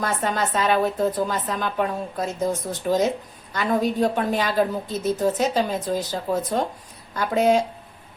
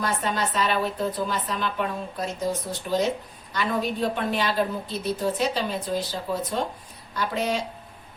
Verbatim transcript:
ચોમાસામાં સારા હોય તો ચોમાસામાં પણ હું કરી દઉં છું સ્ટોરેજ. આનો વિડીયો પણ મેં આગળ મૂકી દીધો છે, તમે જોઈ શકો છો. આપણે